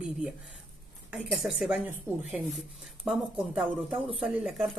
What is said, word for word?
Lidia. Hay que hacerse baños urgente. Vamos con Tauro. Tauro sale la carta